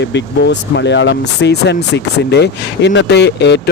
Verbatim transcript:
big boss Malayalam season സിക്സിൻ്റെ ഇന്നത്തെ ഏറ്റവും